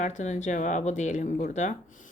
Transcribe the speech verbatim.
Kartının cevabı diyelim burada.